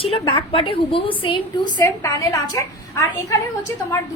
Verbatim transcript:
ছিল ব্যাক পার্টে হুবহু সেম টু সেম প্যানেল আছে আর এখানে হচ্ছে তোমার